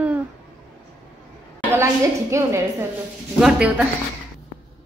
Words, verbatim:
लागि चाहिँ ठिकै हुने रहेछ गर्दै त